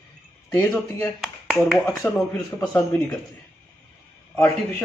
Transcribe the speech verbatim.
तेज़ होती है और वो अक्सर लोग फिर उसको पसंद भी नहीं करते। आर्टिफिशियल